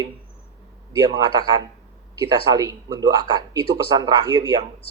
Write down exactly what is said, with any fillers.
dia mengatakan kita saling mendoakan. Itu pesan terakhir yang